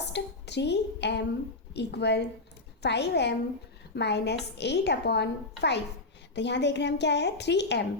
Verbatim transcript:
three m equal five M minus eight upon five. तो यहाँ देख रहे हैं हम क्या है, थ्री एम।